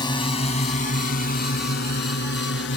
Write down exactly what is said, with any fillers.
(no speech)